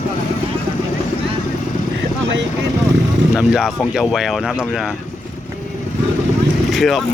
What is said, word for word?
น้ำยาคงจะแววนะครับน้ำยาเคลือบ